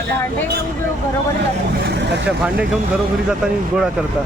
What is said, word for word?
भांडे घेऊन घरोघरी जातात. अच्छा, भांडे घेऊन घरोघरी जाताना गोळा करता.